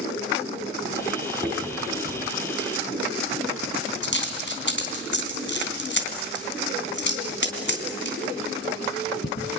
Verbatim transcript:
(no speech)